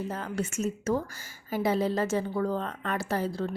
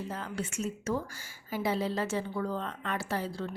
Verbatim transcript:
ಇಲ್ಲ, ಬಿಸಿಲಿತ್ತು ಆ್ಯಂಡ್ ಅಲ್ಲೆಲ್ಲ ಜನಗಳು ಆಡ್ತಾಯಿದ್ರು